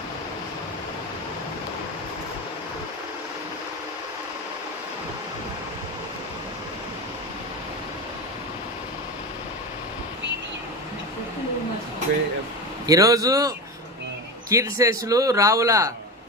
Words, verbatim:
ఈరోజు కీర్తిశేషులు రావుల